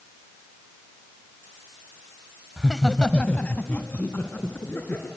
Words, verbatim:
(no speech)